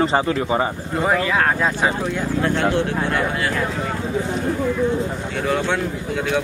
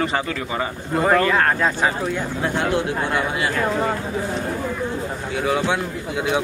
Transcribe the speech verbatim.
Satu di Kora ada. Oh iya ada satu ya. Ada satu di Kora. tiga dua delapan tiga tiga